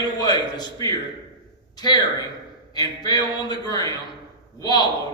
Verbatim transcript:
away the spirit, tearing, and fell on the ground, wallowed